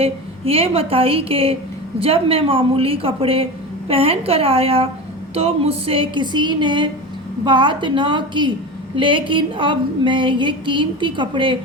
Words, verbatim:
ये बताई कि जब मैं मामूली कपड़े पहन कर आया तो मुझसे किसी ने बात ना की, लेकिन अब मैं ये कीमती कपड़े